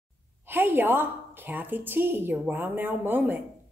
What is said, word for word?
Hey y'all, Kathy T, your Wow Now moment.